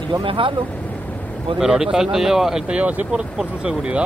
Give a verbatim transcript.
Yo me jalo. Pero ahorita él te, lleva, él te lleva así por, por su seguridad.